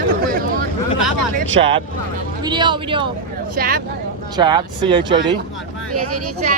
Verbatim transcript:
Chad. Video, video. Chad. Chad, C H A D. C H A D, Chad.